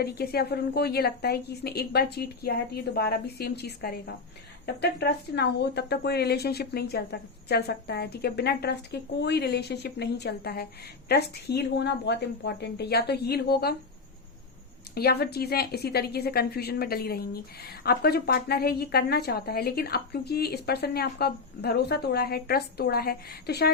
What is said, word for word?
तरीके से, या फिर उनको ये लगता है कि इसने एक बार चीट किया है तो ये दोबारा भी सेम चीज करेगा। जब तक ट्रस्ट ना हो तब तक कोई रिलेशनशिप नहीं चल चल सकता है, ठीक है। बिना ट्रस्ट के कोई रिलेशनशिप नहीं चलता है। ट्रस्ट हील होना बहुत इंपॉर्टेंट है। या तो हील होगा या फिर चीजें इसी तरीके से कंफ्यूजन में डली रहेंगी। आपका जो पार्टनर है ये करना चाहता है, लेकिन अब क्योंकि इस पर्सन ने आपका भरोसा तोड़ा है, ट्रस्ट तोड़ा है, तो शायद